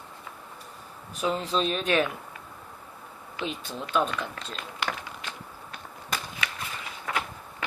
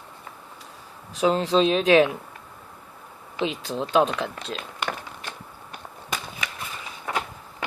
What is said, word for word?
所以说有点被折到的感觉。